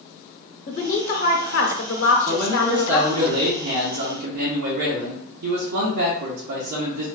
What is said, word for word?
Beneath the hard crust of the So lobster's when the found first its time we comfort. laid hands on the companionway Raven, he was flung backwards by some invisible